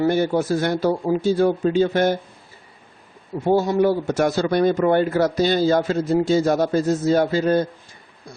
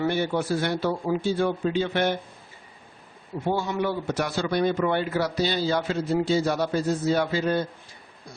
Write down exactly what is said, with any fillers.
के कोर्सेज हैं तो उनकी जो पीडीएफ है वो हम लोग पचास रुपये में प्रोवाइड कराते हैं, या फिर जिनके ज़्यादा पेजेस या फिर